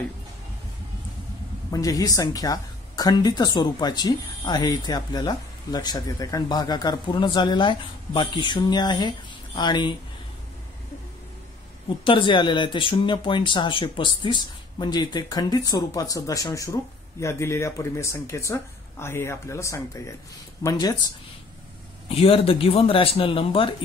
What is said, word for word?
म्हणजे ही संख्या खंडित स्वरूपाची आहे इथे आपल्याला लक्षात येत आहे, कारण भागाकार पूर्ण झालेला आहे, बाकी शून्य आहे आणि उत्तर जे आलेलं आहे ते शून्य पॉईंट सहाशे पस्तीस म्हणजे इथे खंडित स्वरूपाचं दशांश रूप या दिलेल्या परिमेय संख्येचं आहे हे आपल्याला सांगता येईल. म्हणजेच here the given rational number